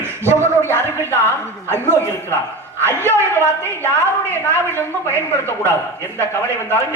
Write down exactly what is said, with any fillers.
எவனுடைய அருகில் தான் ஐயோ இருக்கிறான். ஐயோ என்ற வார்த்தை யாருடைய நாவிலிருந்து பயன்படுத்தக்கூடாது. எந்த கவலை வந்தாலும்